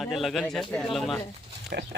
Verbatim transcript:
આજે લગન છે એટલેમાં